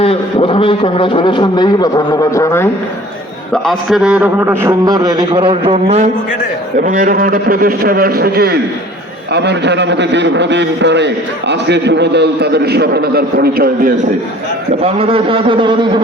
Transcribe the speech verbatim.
প্রথমেই কংগ্রেচুলেশন দিই বা ধন্যবাদ জানাই আজকের এরকম একটা সুন্দর র্যালি করার জন্য এবং এরকম একটা প্রতিষ্ঠা বার্ষিকীর আমার জানা মতে দীর্ঘদিন পরে আজকে যুবদল তাদের সফলতার পরিচয় দিয়েছে। বাংলাদেশ